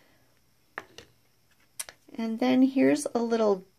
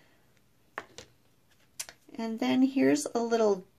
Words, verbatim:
And then here's a little